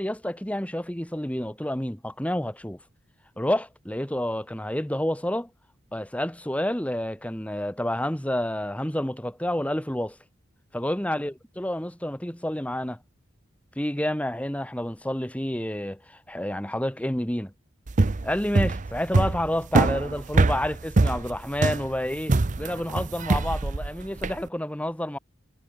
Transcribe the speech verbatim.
يا اسطى اكيد يعني مش هيقف يجي يصلي بينا. قلت له امين، هقنعه وهتشوف. رحت لقيته آه، كان هيبدا هو صلاه. آه، سالت سؤال آه، كان آه، تبع همزه همزه المتقطعه والالف الوصل. فجاوبني عليه. قلت له يا مستر لما تيجي تصلي معانا في جامع هنا احنا بنصلي فيه آه، يعني حضرتك ام بينا. قال لي ماشي. ساعتها بقى اتعرفت على رضا الفاروق، بقى عارف اسمي عبد الرحمن، وبقى ايه بقينا بنهزر مع بعض. والله امين يسعد احنا كنا بنهزر مع